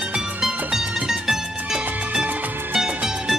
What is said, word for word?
(no speech)